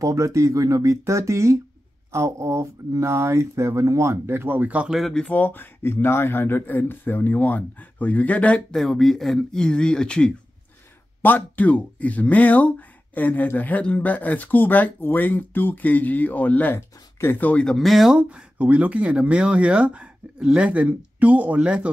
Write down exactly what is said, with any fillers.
probability is going to be thirty out of nine hundred seventy-one. That's what we calculated before, is nine hundred seventy-one. So if you get that, that will be an easy achieve. Part two is male and has a head and bag, a school bag weighing two kilograms or less. Okay, so it's a male. So we're looking at the male here, less than two or less of